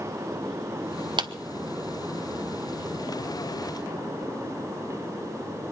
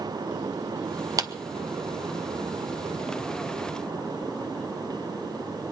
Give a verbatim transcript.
(no speech)